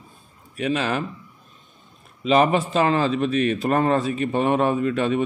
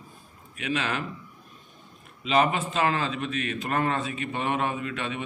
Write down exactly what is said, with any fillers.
ஏன்னா லாபஸ்தான அதிபதி துலாம் ராசிக்கு பதினோராவது வீட்டு அதிபதி